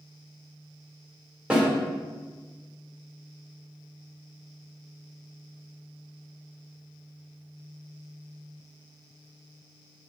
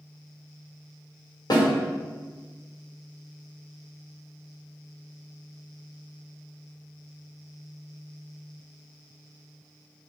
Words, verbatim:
(no speech)